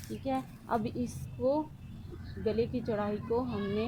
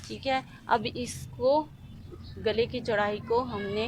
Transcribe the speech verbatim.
ठीक है। अब इसको गले की चौड़ाई को हमने